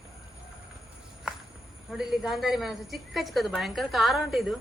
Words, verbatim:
ನೋಡಿ ಇಲ್ಲಿ ಗಾಂಧಾರಿ ಮೆಣಸು ಚಿಕ್ಕ ಚಿಕ್ಕದು ಭಯಂಕರ ಖಾರ ಉಂಟು ಇದು.